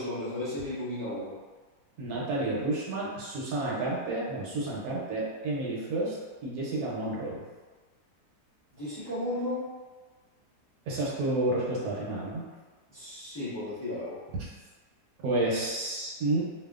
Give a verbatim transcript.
con, con ese tipo di nome. Natalie Rushman, Susanna Carter, no, Susan Carter, Emily Frost y Jessica Monroe. ¿Jessica Monroe? Esa es tu respuesta final, ¿no? Sí, por decir algo. Pues...